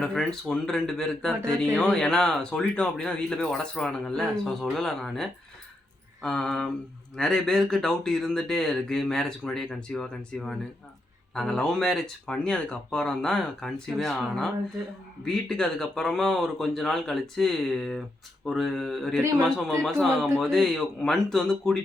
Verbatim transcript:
Friends ஒன்று ரெண்டு பேருக்கு தான் தெரியும். ஏன்னா சொல்லிட்டோம் அப்படின்னா வீட்டில் போய் உடச்சிடுவானுங்கல்ல. ஸோ சொல்லலை நான். நிறைய பேருக்கு டவுட் இருந்துகிட்டே இருக்குது, மேரேஜ்க்கு முன்னாடியே கன்சீவா கன்சீவான்னு. நாங்கள் லவ் மேரேஜ் பண்ணி அதுக்கப்புறம் தான் கன்சீவே ஆனால் வீட்டுக்கு அதுக்கப்புறமா ஒரு கொஞ்ச நாள் கழித்து ஒரு ஒரு எட்டு மாதம் ஒம்பது மாதம் ஆகும்போது மந்த் வந்து கூட்டிகிட்டு